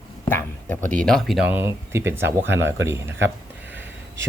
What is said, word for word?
ต่ำแต่พอดีเนาะพี่น้องที่เป็นสาวกฮานอยก็ดีนะครับ